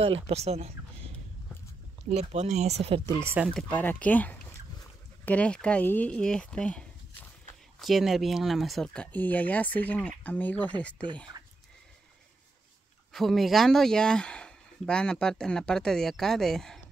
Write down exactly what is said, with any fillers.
Todas las personas le ponen ese fertilizante para que crezca ahí y este llene bien la mazorca. Y allá siguen, amigos, este fumigando. Ya van a parte, en la parte de acá de